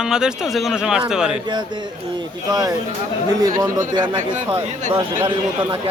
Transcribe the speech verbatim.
বাংলাদেশ তো যে কোনো সময় আসতে পারে। কি কয় দিল্লি বন্দর দেওয়ার নাকি দশ গাড়ির মতো নাকি